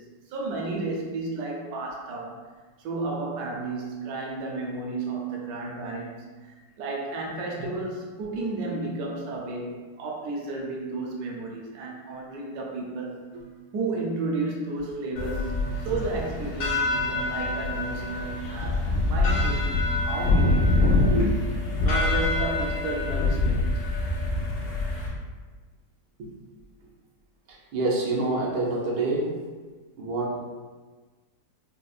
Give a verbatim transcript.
So many recipes like passed down through our families, carrying the memories of the grandparents, like and festivals, cooking them becomes a way of preserving those memories and honoring the people who introduced those flavors. So the experience become like an emotional and mindful in how we eat food, not just the physical nourishment. Yes, you know, at the end of the day, what